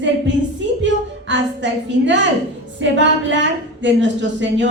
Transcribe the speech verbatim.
Desde el principio hasta el final se va a hablar de nuestro Señor